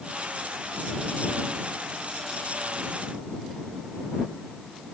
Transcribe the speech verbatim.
(no speech)